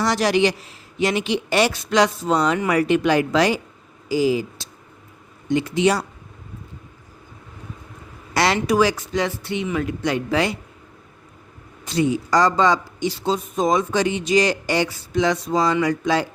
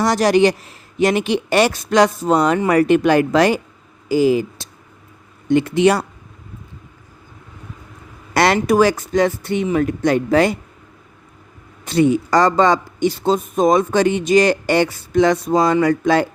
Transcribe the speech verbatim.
कहाँ जा रही है, यानी कि x plus one multiplied by eight लिख दिया, and to x plus three multiplied by three. अब आप इसको solve करीजिए, x plus one multiply